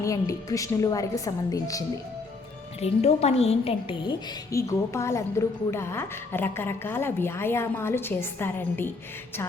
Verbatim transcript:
అండి కృష్ణుల వారికి సంబంధించింది. రెండో పని ఏంటంటే ఈ గోపాలందరూ కూడా రకరకాల వ్యాయామాలు చేస్తారండి. చా